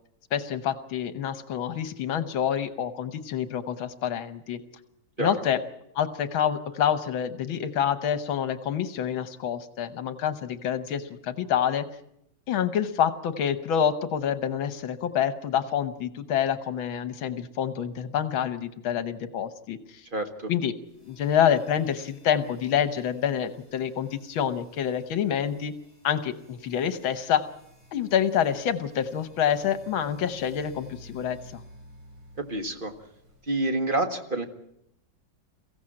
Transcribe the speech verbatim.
Spesso infatti nascono rischi maggiori o condizioni poco trasparenti. Chiaro. Inoltre, altre cau- clausole delicate sono le commissioni nascoste, la mancanza di garanzie sul capitale e anche il fatto che il prodotto potrebbe non essere coperto da fonti di tutela come ad esempio il fondo interbancario di tutela dei depositi. Certo. Quindi in generale prendersi il tempo di leggere bene tutte le condizioni e chiedere chiarimenti, anche in filiale stessa, aiuta a evitare sia brutte sorprese, ma anche a scegliere con più sicurezza. Capisco. Ti ringrazio per le